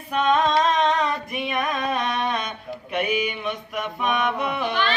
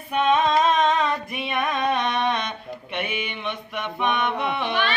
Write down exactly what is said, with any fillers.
साजिया कई मुस्तफा वो